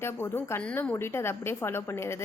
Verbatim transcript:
போதும் கண்ணை மூடிட்டு அதை அப்படியே ஃபாலோ பண்ணிடுறது.